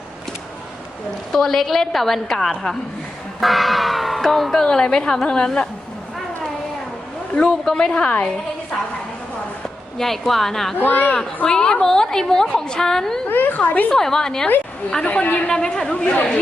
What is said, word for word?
ตัวเล็กเล่นแต่วันการ์ดค่ะกล้องเกิ้งอะไรไม่ทำทั้งนั้นอะรูปก็ไม่ถ่ายให้พี่สาวถ่ายให้ก็พอใหญ่กว่าหนากว่าอุ้ยไอ้โมดไอ้โมดของฉันวิสวยว่ะอันเนี้ยอ่ะทุกคนยิ้มได้ไหมถ่ายรูปอยู่